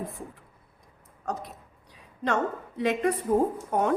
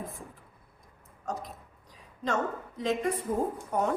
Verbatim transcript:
food. Okay. Now let us go on